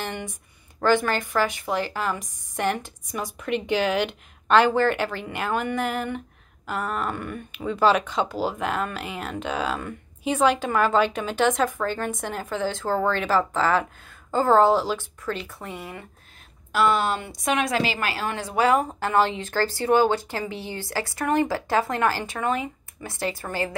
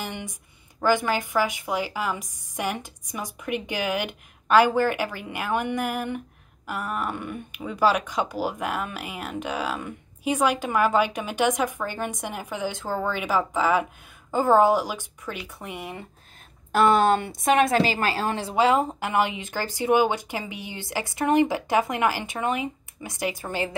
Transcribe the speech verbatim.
Rosemary Fresh um, scent. It smells pretty good. I wear it every now and then. Um, we bought a couple of them, and um, he's liked them, I've liked them. It does have fragrance in it for those who are worried about that. Overall, it looks pretty clean. Um, sometimes I make my own as well, and I'll use grapeseed oil, which can be used externally, but definitely not internally. Mistakes were made there.